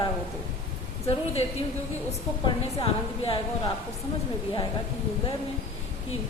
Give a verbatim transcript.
हो तो ज़रूर देती हूँ, क्योंकि उसको पढ़ने से आनंद भी आएगा और आपको समझ में भी आएगा कि हृदय में कि